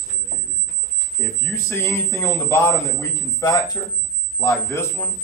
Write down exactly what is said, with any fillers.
If you see anything on the bottom that we can factor, like this one,